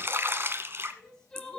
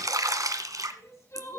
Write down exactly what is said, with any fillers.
(no speech)